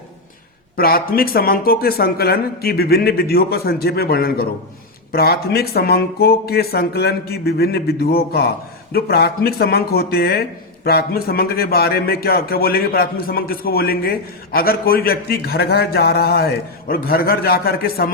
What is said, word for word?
प्राथमिक समांकों के संकलन की विभिन्न विधियों का संक्षेप में वर्णन करो। प्राथमिक समांकों के संकलन की विभिन्न विधियों का, जो प्राथमिक समांक होते हैं, प्राथमिक समांक के बारे में क्या क्या बोलेंगे? प्राथमिक समांक किसको बोलेंगे? अगर कोई व्यक्ति घर घर जा रहा है और घर घर जाकर के